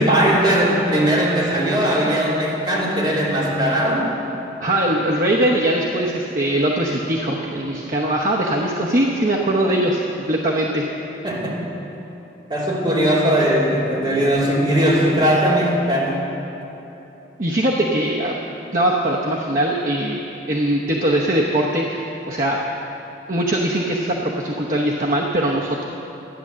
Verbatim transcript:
Primero que salió, había el mexicano que era el enmascarado. Ajá, el Raven y ya después este, el otro es el T-Hawk, el mexicano, ajá, de Jalisco. Sí, sí me acuerdo de ellos completamente. Caso curioso de, de, de la idiosincrasia mexicana. Y fíjate que, nada más para el tema final, eh, en, dentro de ese deporte, o sea, muchos dicen que esa es la apropiación cultural y está mal, pero nosotros